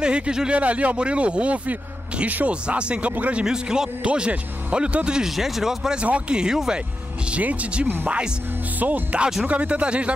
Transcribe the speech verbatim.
Henrique Juliano ali, ó, Murilo Ruff. Que showzaço em Campo Grande Music, que lotou, gente. Olha o tanto de gente, o negócio parece Rock in Rio, velho. Gente demais, sold out, nunca vi tanta gente na